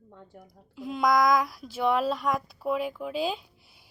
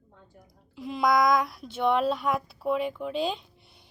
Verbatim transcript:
মা জল হাত মা জল হাত করে করে